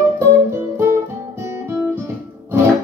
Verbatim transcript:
(no speech)